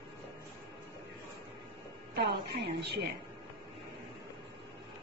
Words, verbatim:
到太阳穴。